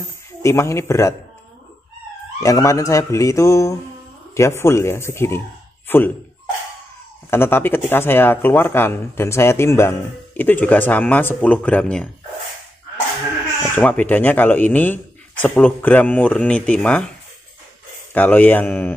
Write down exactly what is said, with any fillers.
timah ini berat. Yang kemarin saya beli itu dia full ya, segini full. Kan tetapi ketika saya keluarkan dan saya timbang itu juga sama sepuluh gramnya. Nah, cuma bedanya kalau ini sepuluh gram murni timah, kalau yang